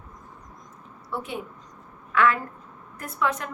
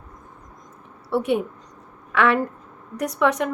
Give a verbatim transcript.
Okay, and this person